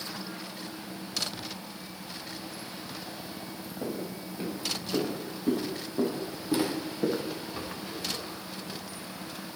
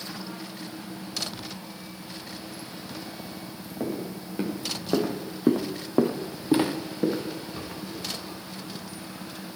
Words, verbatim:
(no speech)